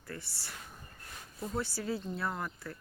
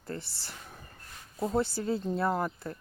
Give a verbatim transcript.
когось відняти.